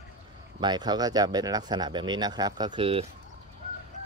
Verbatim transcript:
ใบเขาก็จะเป็นลักษณะแบบนี้นะครับก็คือ